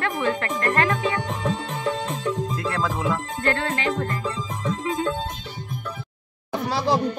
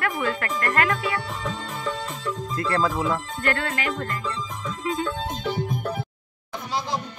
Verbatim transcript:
तो भूल सकते हैं ना पिया? ठीक है, मत भूलना। जरूर नहीं भूलेंगे।